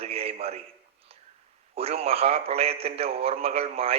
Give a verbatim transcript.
മാറി. ഒരു മഹാപ്രളയത്തിന്റെ ഓർമ്മകൾ മായി